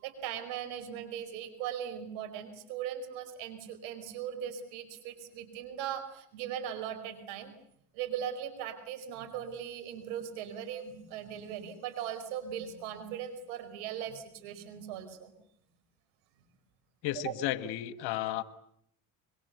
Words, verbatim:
Like time management is equally important. Students must ensure, ensure their speech fits within the given allotted time. Regularly practice not only improves delivery, uh, delivery but also builds confidence for real life situations also. Yes, exactly. Uh,